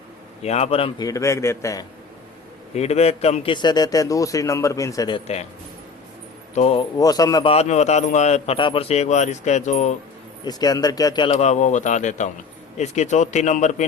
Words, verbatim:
यहाँ पर हम फीडबैक देते हैं। फीडबैक हम किससे देते हैं? दूसरी नंबर पिन से देते हैं। तो वो सब मैं बाद में बता दूंगा। फटाफट से एक बार इसका जो इसके अंदर क्या क्या लगा वो बता देता हूँ। इसकी चौथी नंबर पिन